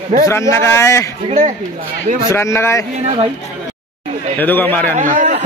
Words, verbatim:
दुसरा अन्ना काय दुसरा अन्ना काय हे दोघं हमारे अन्ना